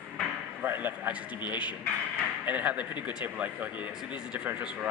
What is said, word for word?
right and left axis deviation, and it had like pretty good table like, okay, so these are differentials for